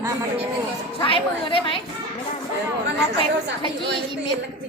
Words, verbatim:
มาดูใช้มือได้ไหมมันเอาไปขยี้อีเม็ด